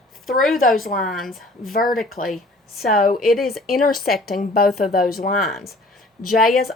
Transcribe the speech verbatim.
through those lines vertically. So it is intersecting both of those lines. J is